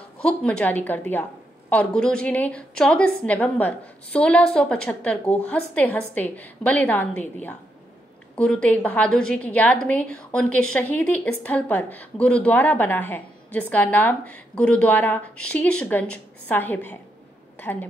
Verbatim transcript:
हुक्म जारी कर दिया और गुरुजी ने चौबीस नवंबर सोलह सौ पचहत्तर को हंसते हंसते बलिदान दे दिया। गुरु तेग बहादुर जी की याद में उनके शहीदी स्थल पर गुरुद्वारा बना है, जिसका नाम गुरुद्वारा शीशगंज साहिब है। धन्यवाद।